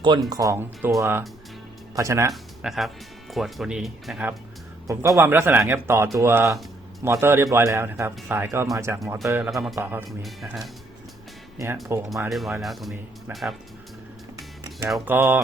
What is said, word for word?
ก้นของตัวภาชนะนะครับขวดตัวนี้นะครับผมก็วางเป็นลักษณะเงี้ยต่อตัวมอเตอร์เรียบร้อยแล้วนะครับสายก็มาจากมอเตอร์แล้วก็มาต่อเข้าตรงนี้นะฮะนี่ฮะโผล่ออกมาเรียบร้อยแล้วตรงนี้นะครับแล้วก็